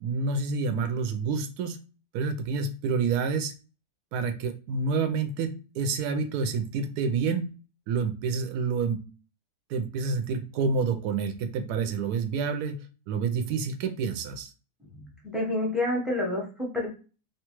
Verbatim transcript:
no sé si llamarlos gustos, pero esas pequeñas prioridades para que nuevamente ese hábito de sentirte bien lo empieces, lo em- te empieces a sentir cómodo con él. ¿Qué te parece? ¿Lo ves viable? ¿Lo ves difícil? ¿Qué piensas? Definitivamente lo veo súper